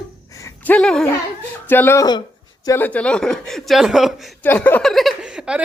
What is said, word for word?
चलो चलो चलो चलो चलो चलो अरे अरे